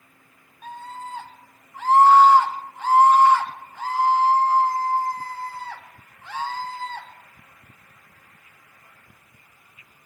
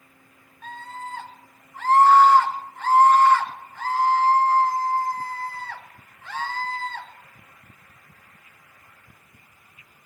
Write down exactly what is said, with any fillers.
(no speech)